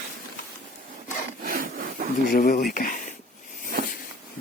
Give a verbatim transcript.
Дуже велика.